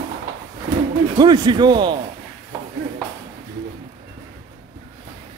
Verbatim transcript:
그렇지, 좋아.